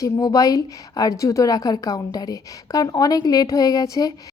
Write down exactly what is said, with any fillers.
Mobile আর জুতো রাখার কাউন্টারে, কারণ অনেক লেট হয়ে গেছে।